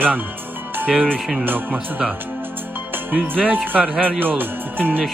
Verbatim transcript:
Devir işin lokması da düzlüğe çıkar her yol, bütünleşir.